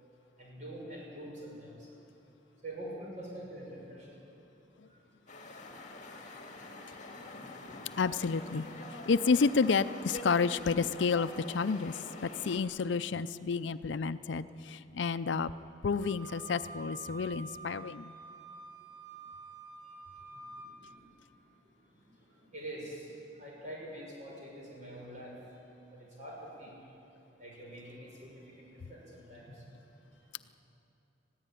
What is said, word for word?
and do include sometimes. So a hopeful perspective is refreshing. Absolutely. It's easy to get discouraged by the scale of the challenges, but seeing solutions being implemented and uh, proving successful is really inspiring. It is. I try to make small changes in my own life, but it's hard to feel like you're making a significant difference sometimes.